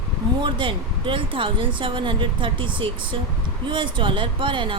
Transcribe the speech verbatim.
more than twelve thousand seven hundred thirty-six U S dollar per annum.